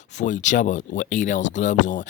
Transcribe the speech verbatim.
for each other with eight ounce gloves on.